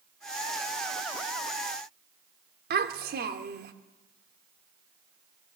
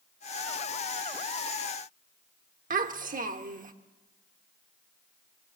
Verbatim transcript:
Axel.